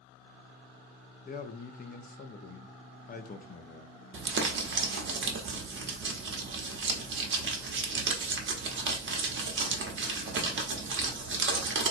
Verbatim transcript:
They are meeting in somewhere. I don't know where.